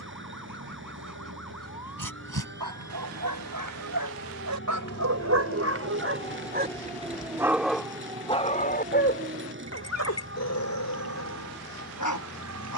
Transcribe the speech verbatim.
(no speech)